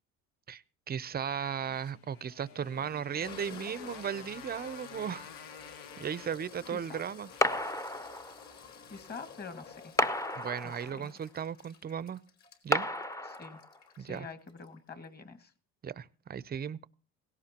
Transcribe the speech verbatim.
Quizás, o quizás tu hermano riende ahí mismo en Valdivia algo, po, y ahí se evita todo el Quizá, drama. quizá, pero no sé. Bueno, No ahí lo sé. consultamos con tu mamá. ¿Ya? Sí, sí, Ya, hay que preguntarle bien eso. ya. Ahí seguimos